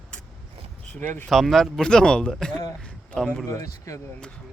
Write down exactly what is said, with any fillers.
Şuraya düştü. Tamler burada mı oldu? He. Tam burada. Böyle çıkıyordu öyle.